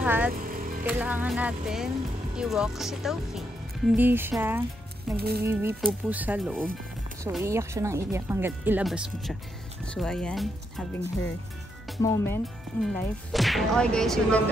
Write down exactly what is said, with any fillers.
Lahat, kailangan natin i-walk si Taufiq. Hindi siya nag-wiwi pupo sa loob. So, iiyak siya ng iiyak hanggat ilabas mo siya. So, ayan, having her moment in life. Okay guys, yun